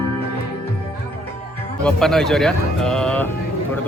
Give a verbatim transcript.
पप्पांना विचारूया थोडं